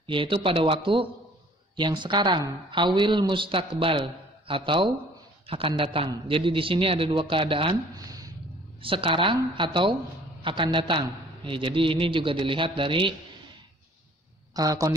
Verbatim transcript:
yaitu pada waktu yang sekarang, awil mustaqbal atau akan datang. Jadi di sini ada dua keadaan, sekarang atau akan datang. Ya, jadi ini juga dilihat dari uh, kondisi